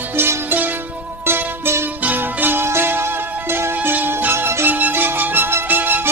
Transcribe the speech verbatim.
(no speech)